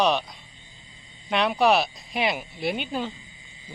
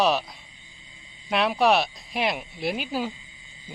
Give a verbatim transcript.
น้ำก็แห้งเหลือนิดนึง